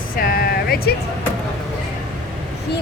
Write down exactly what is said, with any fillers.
uh, Reggie.